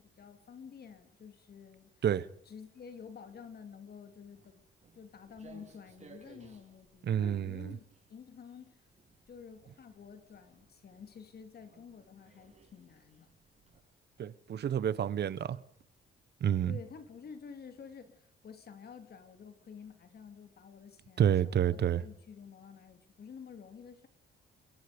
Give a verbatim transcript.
比较方便，就是对，直接有保障的能够就是怎就达到那种转移的那种目的。嗯，平常就是跨国转钱，其实在中国的话还挺难的。对，不是特别方便的。嗯，对，它不是就是说是我想要转，我就可以马上就把我的钱对对对，去就能到哪里去，不是那么容易的事。